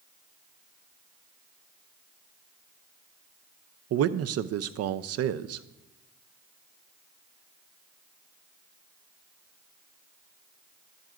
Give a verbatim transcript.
A witness of this fall says,